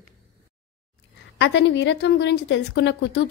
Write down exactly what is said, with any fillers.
అతని వీరత్వం గురించి తెలుసుకున్న కుతుబ్